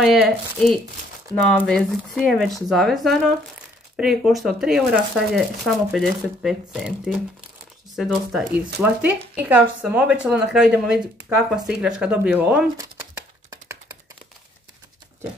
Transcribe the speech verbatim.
je i na vezici je već zavezano. Prije je koštao tri eura, sad je samo pedeset pet centi. Što se dosta isplati. I kao što sam obećala, na kraju idemo vidjeti kakva se igračka dobije u ovom.